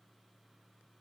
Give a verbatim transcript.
(no speech)